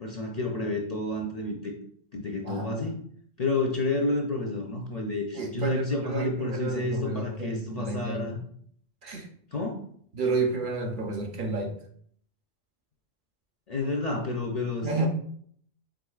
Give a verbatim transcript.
persona que lo prevé todo antes de, mi- de, de que todo Ajá. pase. Pero chévere verlo en el profesor, ¿no? Como el de, Sí, yo pues sabía que yo esto iba a pasar lo y vi por eso primero en el hice esto para profesor que que esto en Light pasara. Novel. ¿Cómo? Yo lo vi primero en el profesor que en Light. Es verdad, pero, pero